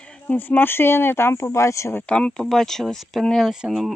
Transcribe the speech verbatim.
З машини там побачили, там побачили, спинилися. Ну,